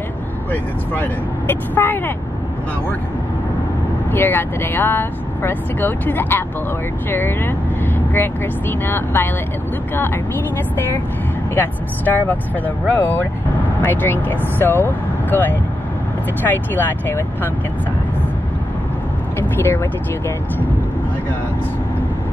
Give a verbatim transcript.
Wait, it's Friday. It's Friday. I'm not working. Peter got the day off for us to go to the apple orchard. Grant, Christina, Violet, and Luca are meeting us there. We got some Starbucks for the road. My drink is so good. It's a chai tea latte with pumpkin sauce. And Peter, what did you get? I got